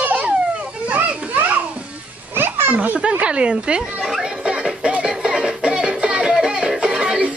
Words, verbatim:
No está tan caliente.